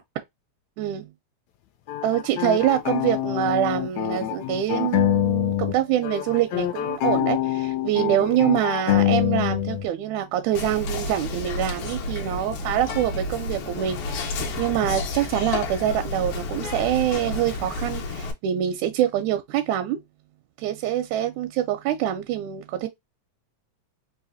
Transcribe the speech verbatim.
Ừm. Ờ, chị thấy là công việc, ờ, làm, ờ, cái cộng tác viên về du lịch này cũng ổn đấy. Vì nếu như mà em làm theo kiểu như là có thời gian rảnh thì mình làm ấy, thì nó khá là phù hợp với công việc của mình. Nhưng mà chắc chắn là cái giai đoạn đầu nó cũng sẽ hơi khó khăn, vì mình sẽ chưa có nhiều khách lắm. Thế sẽ sẽ chưa có khách lắm thì có thể